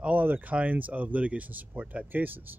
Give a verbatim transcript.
all other kinds of litigation support type cases.